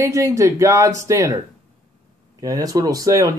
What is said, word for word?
changing to God's standard. Okay, that's what it'll say on